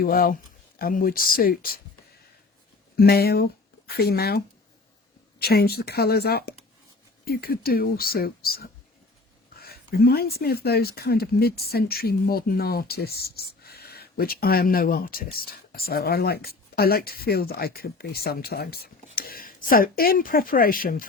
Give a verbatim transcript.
well and would suit male, female. Change the colours up. You could do all sorts. Reminds me of those kind of mid-century modern artists, which I am no artist, so I like I like to feel that I could be sometimes. So in preparation